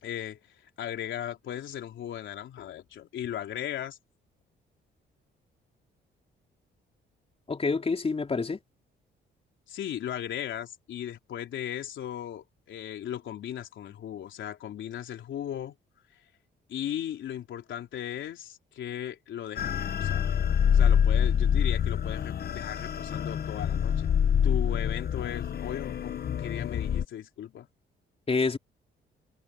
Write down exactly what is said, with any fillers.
eh, agrega, puedes hacer un jugo de naranja, de hecho, y lo agregas. Ok, ok, sí, me parece. Sí, lo agregas y después de eso eh, lo combinas con el jugo, o sea, combinas el jugo y lo importante es que lo dejas reposar. O sea, lo puedes, yo diría que lo puedes rep- dejar reposando toda la noche. Tu evento es hoy o o qué día me dijiste, disculpa. Es